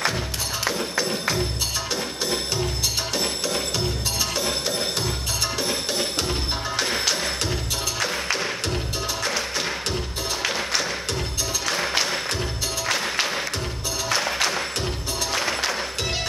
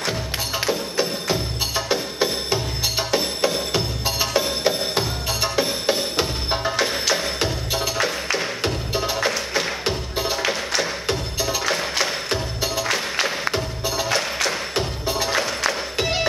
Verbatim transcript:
(no speech)